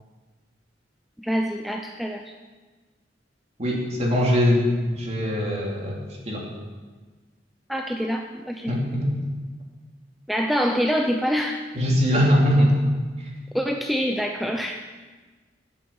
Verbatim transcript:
Vas-y, à tout à l'heure. Oui, c'est bon, j'ai, j'ai, euh, je suis là. Ah, ok, t'es là. Ok. Mais attends, t'es là ou t'es pas là? Je suis là. Ok, d'accord.